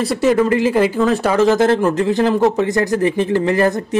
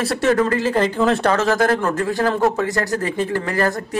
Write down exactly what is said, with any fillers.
देख सकते हो ऑटोमेटिकली कनेक्टिंग होना स्टार्ट हो जाता है और एक नोटिफिकेशन हमको ऊपर की साइड से देखने के लिए मिल जा सकती है।